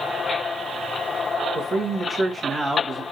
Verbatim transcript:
We're freeing the church now.